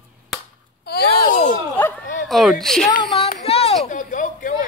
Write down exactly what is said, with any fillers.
Oh! Oh, oh, go, Mom, go! Go, go, go.